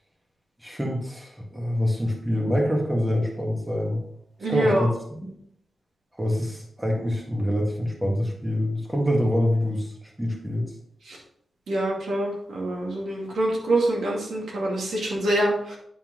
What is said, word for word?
Ich finde, äh, was zum Spiel, Minecraft kann sehr entspannt sein. Es kann auch Ja. witzig sein. Aber es ist eigentlich ein relativ entspanntes Spiel. Es kommt halt darauf an, wie du das Spiel spielst. Ja, klar, aber so im Grund, Großen und Ganzen kann man das sich schon sehr